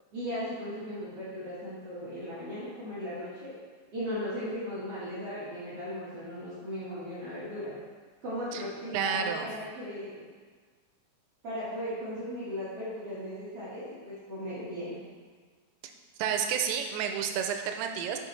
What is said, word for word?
Y así consumimos verduras tanto en la mañana como en la noche y no nos sentimos mal de saber que en el almuerzo no nos comimos ni una verdura. Como otro tip para, Claro, para que, para poder consumir las verduras necesarias y pues comer bien. sabes que sí, me gusta esa alternativa.